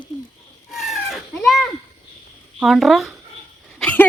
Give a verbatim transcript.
ആണ്ട്രാ